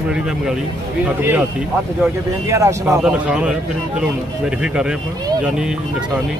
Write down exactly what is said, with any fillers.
ਮੇਰੀ ਮੈਂ ਮੰਗਾ ਲਈ ਅੱਗ ਬੁਝਾਤੀ ਹੱਥ ਜੋੜ ਕੇ ਬੇਨਤੀ ਆ ਰਾਸ਼ਨ ਦਾ ਨੁਕਸਾਨ ਹੋਇਆ ਫਿਰ ਚਲੋ ਵੈਰੀਫਾਈ ਕਰ ਰਹੇ ਆਪਾਂ ਜਾਨੀ ਨੁਕਸਾਨ ਨਹੀਂ